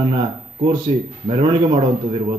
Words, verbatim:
ನನ್ನ ಕೂರಿಸಿ ಮೆರವಣಿಗೆ ಮಾಡುವಂಥದ್ದು ಇರ್ಬೋದು.